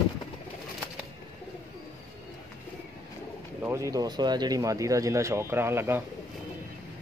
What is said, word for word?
लो जी दोस्तों है जी मादी का जिंदा शौक करान लगा